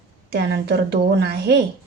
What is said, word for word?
त्यानंतर दोन आहे,